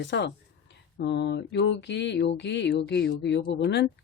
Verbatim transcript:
그래서 어, 여기 여기 여기 여기 요 부분은